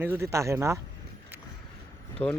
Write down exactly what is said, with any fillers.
যদি থাকে না তখন